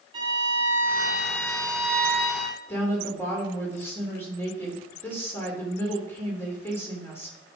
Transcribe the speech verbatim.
Down at the bottom where the sinner's naked, this side the middle came they facing us.